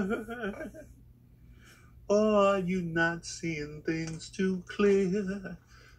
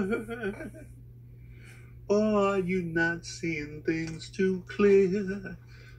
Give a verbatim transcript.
Or are you not seeing things too clear?